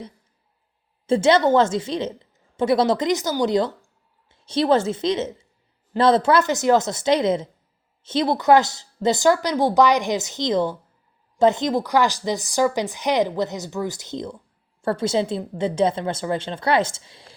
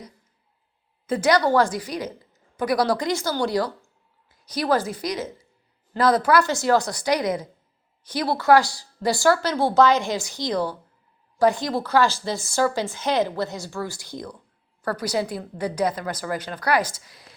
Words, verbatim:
the devil was defeated. Porque cuando Cristo murió, he was defeated. Now the prophecy also stated, he will crush, the serpent will bite his heel, but he will crush the serpent's head with his bruised heel, representing the death and resurrection of Christ.